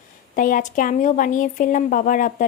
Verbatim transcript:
তাই আজকে আমিও বানিয়ে ফেললাম বাবার আবদার